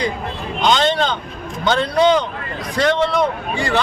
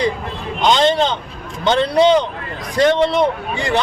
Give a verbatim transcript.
ఆయన మరెన్నో సేవలు ఈ